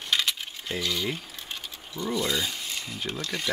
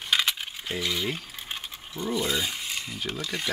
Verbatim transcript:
a ruler. And you look at that.